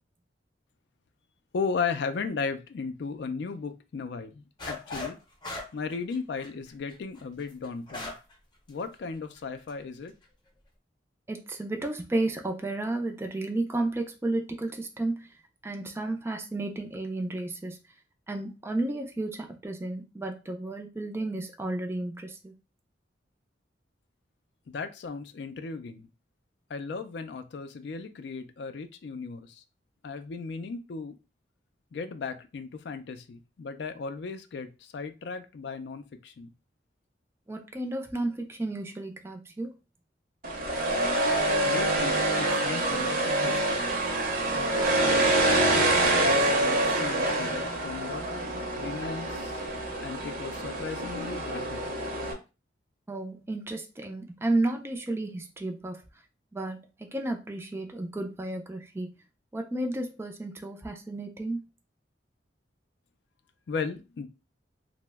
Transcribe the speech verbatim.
Oh, I haven't dived into a new book in a while. Actually, my reading pile is getting a bit daunting. What kind of sci fi is it? It's a bit of space opera with a really complex political system and some fascinating alien races. I'm only a few chapters in, but the world building is already impressive. That sounds intriguing. I love when authors really create a rich universe. I've been meaning to get back into fantasy, but I always get sidetracked by non-fiction. What kind of nonfiction usually grabs you? Lately, it's been a lot of history. I just finished a historical fiction set from the Renaissance, and it was surprisingly gripping. Oh, interesting. I'm not usually history buff, but I can appreciate a good biography. What made this person so fascinating? Well,